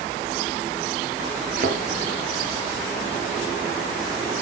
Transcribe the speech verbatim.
(no speech)